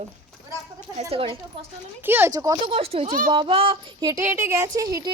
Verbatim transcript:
কি হয়েছে? কত কষ্ট হয়েছে বাবা, হেঁটে হেঁটে গেছে, হেঁটে